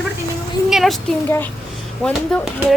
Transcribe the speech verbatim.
ಇங்கே ನೋಡಿ ಸ್ಕೀಮ್ಗೆ ಒಂದು ಎರಡು